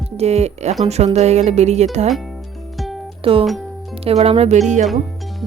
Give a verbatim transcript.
যে এখন সন্ধ্যা হয়ে গেলে বেরিয়ে যেতে হয়। তো এবার আমরা বেরিয়ে যাব।